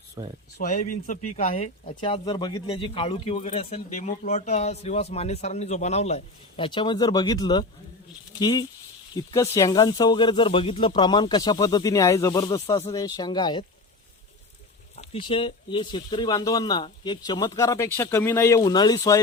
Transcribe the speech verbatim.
सोयाबीनचं पीक आहे. याची आज जर बघितली जी काळुकी वगैरे असेल, डेमो प्लॉट श्रीवास माने सरांनी जो बनवलाय याच्यामध्ये जर बघितलं की इतकं शेंगांचं वगैरे जर बघितलं प्रमाण कशा पद्धतीने आहे, जबरदस्त असं ते शेंगा आहेत. अतिशय हे शेतकरी बांधवांना एक चमत्कारापेक्षा कमी नाही. उन्हाळी सोयाबीन